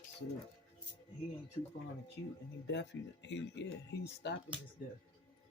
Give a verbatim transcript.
Shit, he ain't too fond of cute, and he definitely, he yeah, he's stopping this death.